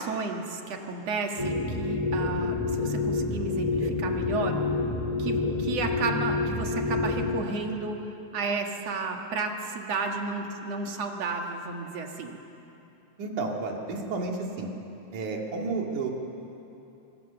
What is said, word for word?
ações que acontecem, que uh, se você conseguir me exemplificar melhor, que, que, acaba, que você acaba recorrendo a essa praticidade não, não saudável, vamos dizer assim? Então, principalmente assim, é, como eu